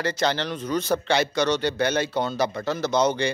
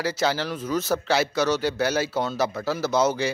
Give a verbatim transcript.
channel ਨੂੰ ਜ਼ਰੂਰ subscribe ਕਰੋ ਤੇ ਬੈਲ ਆਈਕਨ ਦਾ ਬਟਨ ਦਬਾਓਗੇ